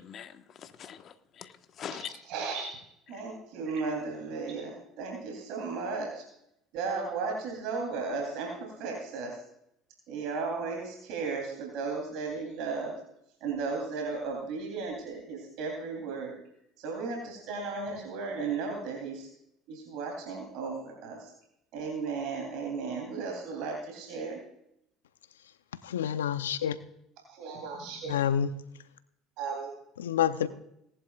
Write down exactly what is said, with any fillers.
Amen. Thank you, Mother Leah. Thank you so much. God watches over us and perfects us. He always cares for those that he loves and those that are obedient to his every word. So we have to stand on his word and know that he's he's watching over us. Amen. Amen. Who else would like to share? Amen. I'll share. Um, Mother